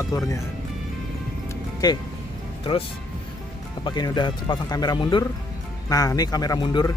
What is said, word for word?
aturnya. Oke, terus apa ini udah terpasang kamera mundur. Nah, ini kamera mundur